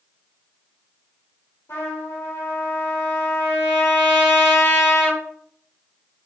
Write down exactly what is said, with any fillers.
(no speech)